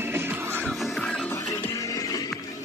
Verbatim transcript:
(no speech)